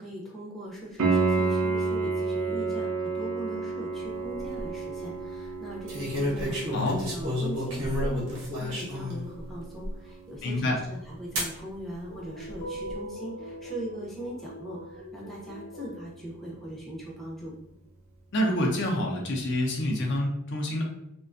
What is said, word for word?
可以通过设置学习区、心理咨询驿站和多功能社区空间来实现。那这 Taking a picture with a disposable camera with the flash on. 和放松。有些城市还会在公园或者社区中心设一个心灵角落，让大家自发聚会或者寻求帮助。那如果建好了这些心理健康中心呢？